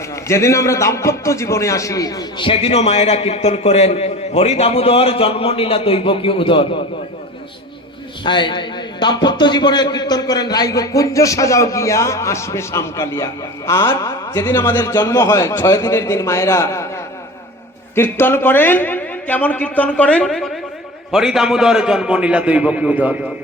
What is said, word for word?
যেদিন আমরা দাম্পত্য জীবনে আসি সেদিনও মায়েরা কীর্তন করেন হরি দামোদর জন্ম নীলা দৈব কি উদর। দাম্পত্য জীবনে কীর্তন করেন রাইগো কুঞ্জ সাজাও গিয়া আসবে শামকালিয়া। আর যেদিন আমাদের জন্ম হয় ছয় দিনের দিন মায়েরা কীর্তন করেন, কেমন কীর্তন করেন? হরি দামোদর জন্ম নীলা দৈব কি উদর।